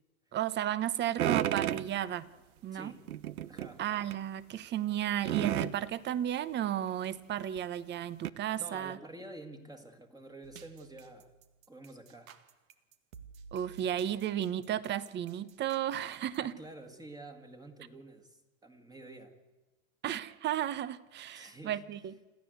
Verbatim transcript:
O sea, van a ser como parrillada, ¿no? Sí, ajá. ¡Hala, qué genial! ¿Y en el parque también o es parrillada ya en tu No, la casa? parrilla y en mi casa, ajá. Cuando regresemos ya comemos acá. Uf, y ahí de vinito tras vinito. Claro, sí, ya me levanto el lunes a mediodía. Pues Sí. sí.